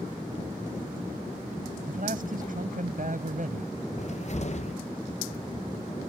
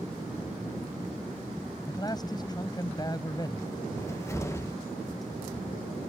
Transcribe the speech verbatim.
At last this drunken bag already.